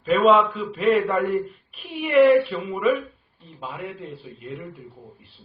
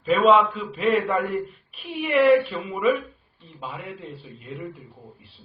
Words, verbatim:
배와 그 배에 달린 키의 경우를 이 말에 대해서 예를 들고 있습니다.